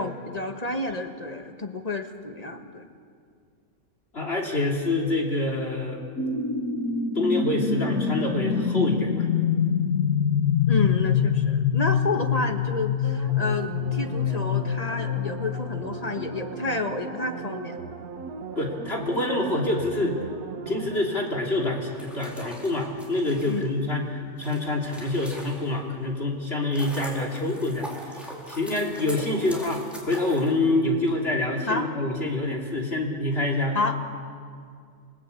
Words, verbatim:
比较专业的，对，它不会怎么样，对。啊，而且是这个冬天会适当穿的会厚一点嘛。嗯，那确实。那厚的话，你这个呃踢足球它也会出很多汗，也也不太也不太方便。对，它不会那么厚，就只是平时是穿短袖短短短裤嘛，那个就可能穿穿穿长袖长裤嘛，可能中相当于加加秋裤这样。今天有兴趣的话，回头我们有机会再聊。先我先有点事，先离开一下。好。